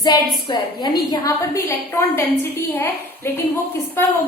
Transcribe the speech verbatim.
Z square, यानी यहाँ पर भी इलेक्ट्रॉन डेंसिटी है लेकिन वो किस पर होगी,